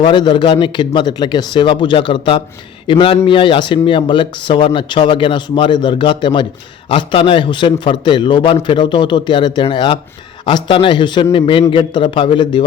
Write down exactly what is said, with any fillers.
સવારે દરગાહની ખિદમત એટલે કે સેવા પૂજા કરતા ઇમરાન મિયા યાસીન મિયા મલક સવારના છ વાગ્યાના સુમારે દરગાહ તેમજ આસ્થાના હુસેન ફરતે લોબાન ફેરવતો હતો ત્યારે તેણે આ આસ્થાના હુસેનની મેઇન ગેટ તરફ આવેલી દિવાલ